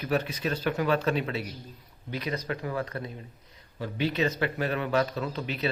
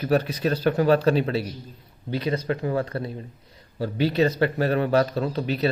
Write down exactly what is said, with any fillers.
की बार किसके रेस्पेक्ट में बात करनी पड़ेगी, बी के रेस्पेक्ट में बात करनी पड़ेगी। और बी के रेस्पेक्ट में अगर मैं बात करूँ तो बी के